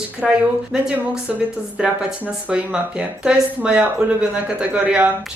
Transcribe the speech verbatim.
kraju będzie mógł sobie to zdrapać na swojej mapie. To jest moja ulubiona kategoria.